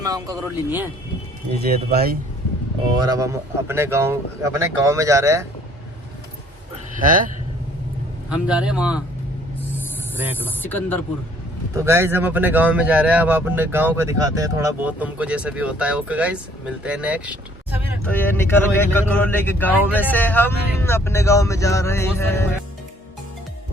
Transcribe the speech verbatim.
नाम का करोली नहीं है विजेत भाई। और अब हम अपने गांव अपने गांव में जा रहे हैं हैं हम जा रहे हैं वहाँ सिकंदरपुर। तो गाइज हम अपने गांव में जा रहे हैं। अब अपने गांव को दिखाते हैं थोड़ा बहुत तुमको जैसे भी होता है। ओके गाइज मिलते हैं नेक्स्ट। तो ये निकल गए ककरोली के गांव में से हम अपने गांव में जा रहे हैं।